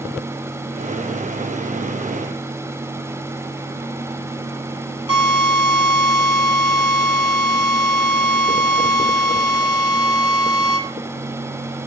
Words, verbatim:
(no speech)